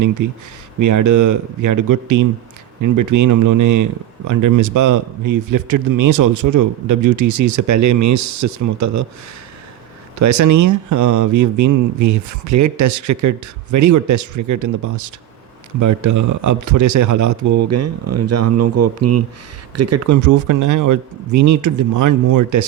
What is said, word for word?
थी. We had a we had a good team. In between हम लोगों ने under Misbah we've lifted the mace also, जो W T C से पहले mace system होता था. तो ऐसा नहीं है. uh, we've been we've played test cricket, very good test cricket in the past, but uh, अब थोड़े से हालात वो हो गए जहाँ हम लोगों को अपनी क्रिकेट को इम्प्रूव करना है और we need to demand more test